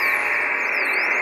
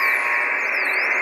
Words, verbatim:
(no speech)